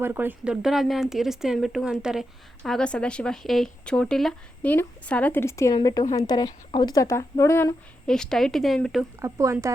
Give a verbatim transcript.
ಬರ್ಕೊಳ್ಳಿ, ದೊಡ್ಡವರಾದ್ಮೇಲೆ ನಾನು ತೀರಿಸ್ತೀನಿ ಅಂದ್ಬಿಟ್ಟು ಅಂತಾರೆ. ಆಗ ಸದಾಶಿವ, ಏಯ್ ಚೋಟಿಲ್ಲ, ನೀನು ಸಾಲ ತೀರಿಸ್ತೀನಿ ಅಂದ್ಬಿಟ್ಟು ಅಂತಾರೆ. ಹೌದು ತಾತ, ನೋಡು ನಾನು ಎಷ್ಟು ಹೈಟ್ ಇದೆ ಅಂದ್ಬಿಟ್ಟು ಅಪ್ಪು ಅಂತ